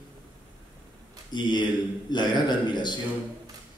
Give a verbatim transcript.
y el, la gran admiración